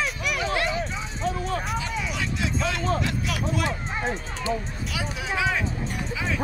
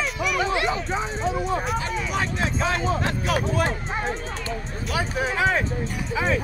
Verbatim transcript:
Huddle up. Huddle up. I like that, guys. Let's go, boy. Hey, go. Like that. Hey, hey.